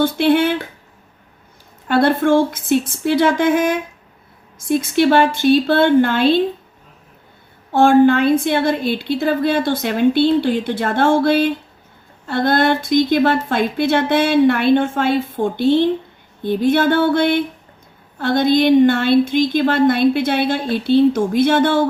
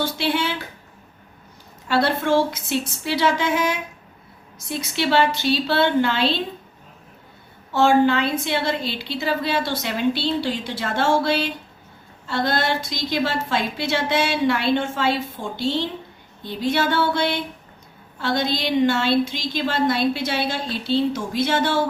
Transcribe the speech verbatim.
सोचते हैं, अगर फ्रॉक सिक्स पे जाता है, सिक्स के बाद थ्री पर नाइन, और नाइन से अगर एट की तरफ गया तो सेवनटीन, तो ये तो ज़्यादा हो गए। अगर थ्री के बाद फाइव पे जाता है, नाइन और फाइव फोर्टीन, ये भी ज़्यादा हो गए। अगर ये नाइन थ्री के बाद नाइन पे जाएगा एटीन, तो भी ज़्यादा हो